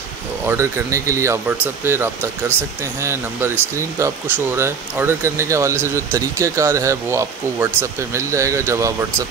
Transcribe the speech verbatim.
तो ऑर्डर करने के लिए आप व्हाट्सएप पे रब्ता कर सकते हैं, नंबर स्क्रीन पे आपको शो हो रहा है। ऑर्डर करने के हवाले से जो तरीक़ेकार है वो आपको व्हाट्सएप पे मिल जाएगा। जब आप व्हाट्सएप